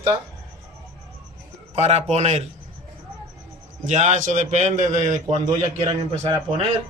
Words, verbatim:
para poner. Ya eso depende de cuando ellas quieran empezar a poner.